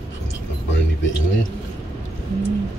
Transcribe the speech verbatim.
That's the bony bit in there. Mm.